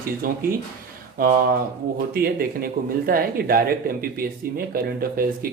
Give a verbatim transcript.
चीज़ों की आ, वो होती है, देखने को मिलता है कि डायरेक्ट एमपीपीएससी में करंट अफेयर्स की